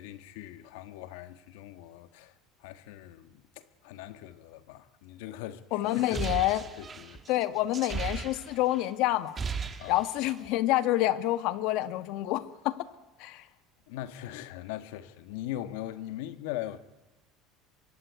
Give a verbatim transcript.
决定去韩国还是去中国，还是很难抉择的吧？你这个我们每年，对我们每年是四周年假嘛，然后四周年假就是两周韩国，两周中国。那确实，那确实，你有没有？你们未来有